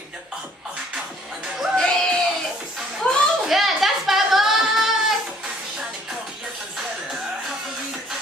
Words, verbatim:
Yay! Oh! Yeah, that's Bubbles!